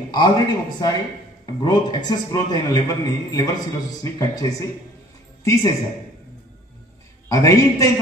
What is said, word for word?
Already ఒకసారి growth excess growth అయిన లివర్ని liver సిరోసిస్ని cut చేసి తీసేశారు. అది అయిన